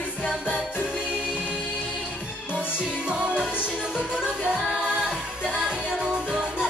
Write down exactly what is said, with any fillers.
Come back to me もしも私の心がダイヤモンド